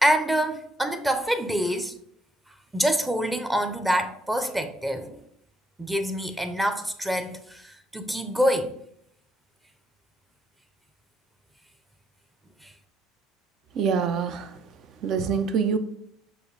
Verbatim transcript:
And um, on the toughest days, just holding on to that perspective gives me enough strength to keep going. Yeah, listening to you